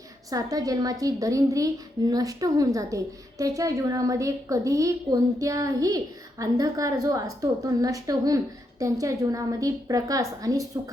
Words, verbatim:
साता जन्माची दरिद्री नष्ट होऊन जाते. त्याच्या जीवनामध्ये कधीही कोणत्याही अंधकार जो असतो तो नष्ट होऊन त्यांच्या जीवनामध्ये प्रकाश आणि सुख